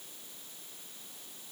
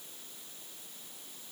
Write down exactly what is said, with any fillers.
(no speech)